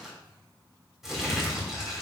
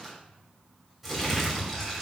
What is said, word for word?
(no speech)